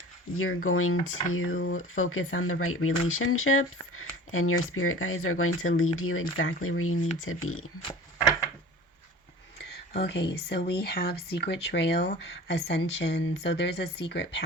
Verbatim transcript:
you're going to focus on the right relationships, and your spirit guides are going to lead you exactly where you need to be. Okay, so we have Secret Trail Ascension. So there's a secret path